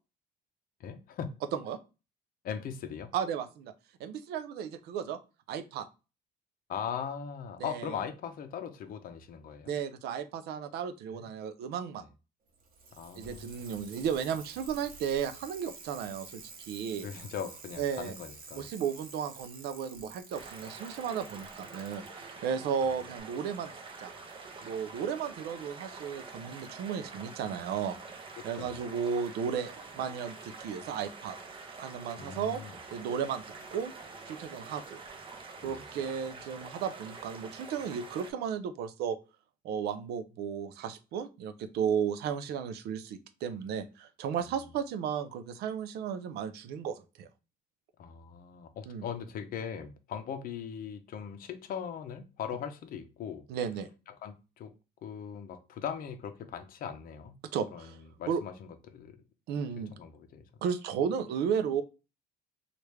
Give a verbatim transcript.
예? 어떤 거요? 엠피쓰리요? 아 네 맞습니다. 엠피쓰리라기보다 이제 그거죠. 아이팟. 아. 아 그럼 네. 아이팟을 따로 들고 다니시는 거예요? 네 그쵸. 아이팟을 하나 따로 들고 다녀요 음악만. 네. 이제 아. 듣는 용도. 이제 왜냐하면 출근할 때 하는 게 없잖아요 솔직히. 그죠. 그냥 가는 네. 거니까. 뭐 십오 분 동안 걷는다고 해도 뭐 할 게 없으면 심심하다 보니까는. 그래서 그냥 노래만 듣자. 뭐 노래만 들어도 사실 걷는 게 충분히 재밌잖아요. 그래 그쵸. 가지고 노래만이라도 듣기 위해서 아이팟 하나만 사서 음. 그 노래만 듣고 출퇴근하고 그렇게 좀 하다 보니까는 뭐 출퇴근 이 그렇게만 해도 벌써 어 왕복 뭐 사십 분 이렇게 또 사용 시간을 줄일 수 있기 때문에 정말 사소하지만 그렇게 사용 시간을 좀 많이 줄인 것 같아요. 아. 어 어 음. 근데 되게 방법이 좀 실천을 바로 할 수도 있고 네네. 약간 쪼끔 막 부담이 그렇게 많지 않네요 그쵸. 그런 그 말씀하신 것들을 음음. 실천 방법에 대해서. 그래서 저는 의외로